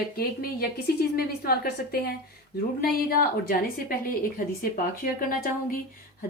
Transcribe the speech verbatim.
Cake में या किसी चीज में भी इस्तेमाल कर सकते हैं। जरूर बनाइएगा। और जाने से पहले एक हदीस पाक शेयर करना चाहूंगी।